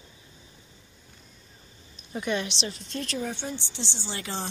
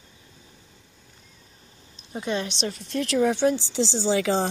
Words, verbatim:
Okay, so for future reference, this is like a